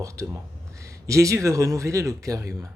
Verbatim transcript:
comportement. Jésus veut renouveler le cœur humain.